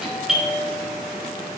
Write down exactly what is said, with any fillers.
(no speech)